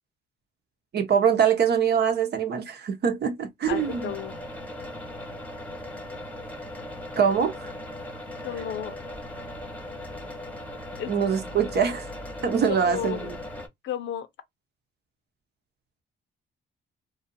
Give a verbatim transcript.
¿Y puedo preguntarle qué sonido hace este animal? Ay, no, ¿Cómo? como, es No se escucha. No lo hacen. como, como,